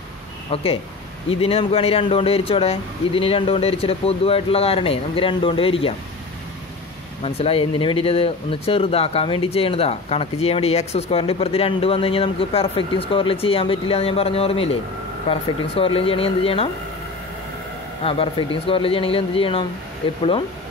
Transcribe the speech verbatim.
Okay, ഇതിന് നമുക്ക് വേണമെങ്കിൽ രണ്ടുകൊണ്ട് ഹരിച്ചോടെ, ഇതിന് രണ്ടുകൊണ്ട് ഹരിച്ചോടെ. പൊതുവായിട്ടുള്ള കാരണേ നമുക്ക് രണ്ടുകൊണ്ട് ഹരിക്കാം. മനസ്സിലായി? എന്തിനു വേണ്ടിയിട്ടത്? ഒന്ന് ചെറുതാക്കാൻ വേണ്ടി ചെയ്യണതാ, കണക്ക് ചെയ്യാൻ വേണ്ടി. എക്സ് സ്ക്വയറിൻ്റെ ഇപ്പുറത്ത് രണ്ട് വന്നു കഴിഞ്ഞാൽ നമുക്ക് പെർഫെക്റ്റിംഗ് സ്കോറിൽ ചെയ്യാൻ പറ്റില്ല എന്ന് ഞാൻ പറഞ്ഞ ഓർമ്മയില്ലേ? പെർഫെക്റ്റിംഗ് സ്കോറിൽ ചെയ്യണമെങ്കിൽ എന്ത് ചെയ്യണം? ആ പെർഫെക്റ്റിംഗ് സ്കോറിൽ ചെയ്യണമെങ്കിൽ എന്ത് ചെയ്യണം? എപ്പോഴും